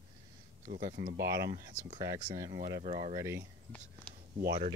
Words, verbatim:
It looked like from the bottom, had some cracks in it and whatever already. It's watered